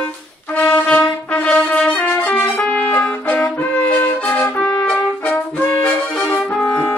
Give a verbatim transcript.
(no speech)